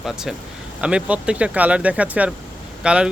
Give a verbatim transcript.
পাচ্ছেন। আমি প্রত্যেকটা কালার দেখাচ্ছি আর কালার